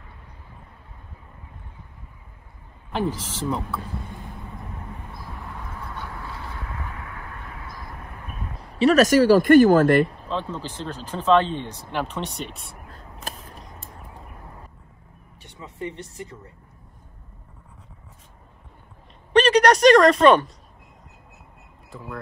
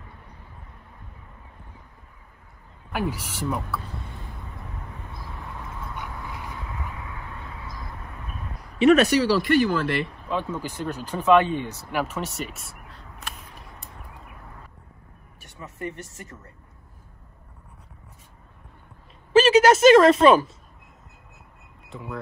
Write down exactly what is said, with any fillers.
I need to smoke. You know that cigarette gonna kill you one day. I've been smoking cigarettes for twenty-five years, and I'm twenty-six. Just my favorite cigarette. Where you get that cigarette from? Don't worry.